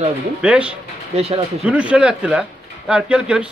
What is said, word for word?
beş. beş el ateş. Dün üç el etti la. Yani gelip gelip